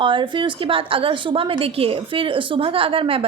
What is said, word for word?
और फिर उसके बाद अगर सुबह में देखिए, फिर सुबह का अगर मैं